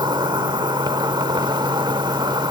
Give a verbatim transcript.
(no speech)